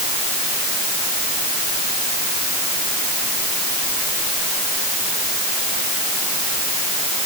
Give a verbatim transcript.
(no speech)